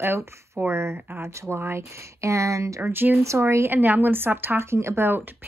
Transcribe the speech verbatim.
out for uh, July and or June, sorry. And now I'm going to stop talking about